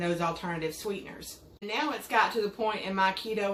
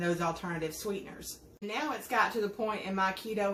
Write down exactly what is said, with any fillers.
those alternative sweeteners. Now it's got to the point in my keto